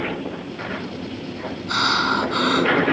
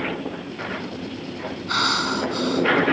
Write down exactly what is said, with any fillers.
(no speech)